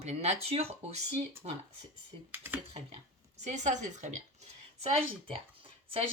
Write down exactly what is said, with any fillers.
pleine nature aussi. Voilà, c'est très bien. C'est ça, c'est très bien. Sagittaire.